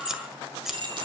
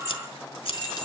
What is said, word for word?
(no speech)